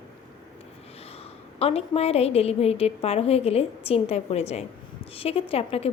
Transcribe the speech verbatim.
অনেক মায়েরাই delivery date পার হয়ে গেলে চিন্তায় পড়ে যায়। সেক্ষেত্রে আপনাকে